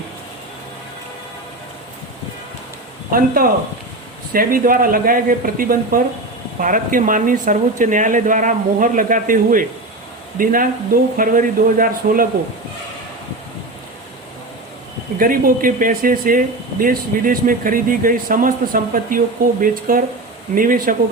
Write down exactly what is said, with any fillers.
अंत सेबी द्वारा लगाए गए प्रतिबंध पर भारत के माननीय सर्वोच्च न्यायालय द्वारा मोहर लगाते हुए दिनांक दो फरवरी दो हज़ार सोलह को गरीबों के पैसे से देश विदेश में खरीदी गई समस्त संपत्तियों को बेचकर निवेशकों